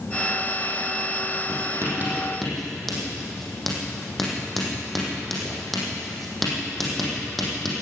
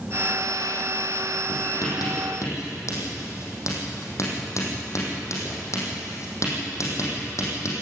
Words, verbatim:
(no speech)